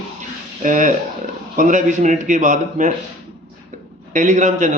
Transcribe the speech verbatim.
पंद्रह बीस मिनट के बाद मैं टेलीग्राम चैनल